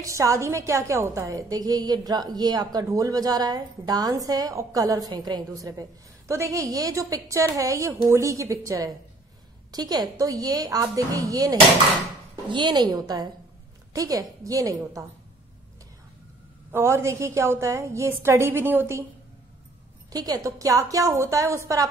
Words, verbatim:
शादी में क्या क्या होता है, देखिए ये ये आपका ढोल बजा रहा है, डांस है और कलर फेंक रहे हैं एक दूसरे पे। तो देखिए ये जो पिक्चर है ये होली की पिक्चर है, ठीक है। तो ये आप देखिए ये नहीं होता, ये नहीं होता है, ठीक है, ये नहीं होता। और देखिए क्या होता है, ये स्टडी भी नहीं होती, ठीक है। तो क्या क्या होता है उस पर आप